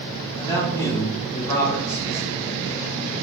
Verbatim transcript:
About noon, we robbers